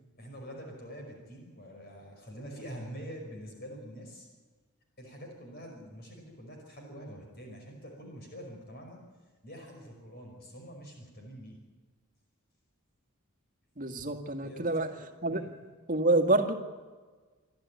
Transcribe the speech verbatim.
هنا الغداء بالتوعية بالدين وخلينا في أهمية بالنسبة له للناس. الحاجات كلها، المشاكل دي كلها تتحل واحد ورا التاني، عشان انت كل مشكلة في مجتمعنا ليها حل في القرآن بس هم مش مهتمين بيه. بالظبط. انا هي كده دي بقى. الفكرة. وبرضه